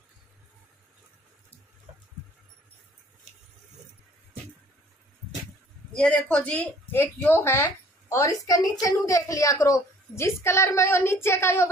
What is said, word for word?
ये देखो जी एक यो है, और इसके नीचे नू देख लिया करो, जिस कलर में यो नीचे का यो